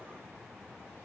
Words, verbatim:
(no speech)